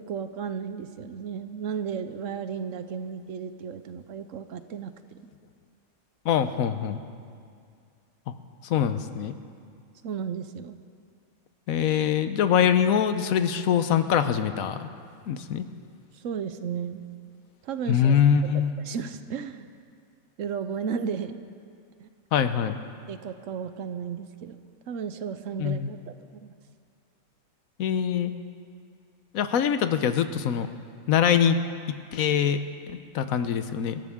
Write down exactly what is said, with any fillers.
く分かんないんですよね。なんでバイオリンだけ向いてるって言われたのかよく分かってなくて。ああ、ほんほん。あ、そうなんですね。そうなんですよ。えー、じゃあバイオリンをそれで小さんから始めたんですね。そうですね。多分小さんだった気がします。うろ覚えなんで。はいはい。正確かは分かんないんですけど、多分小さんぐらいだったと思います。えー、じゃあ始めた時はずっとその習いに行ってた感じですよね。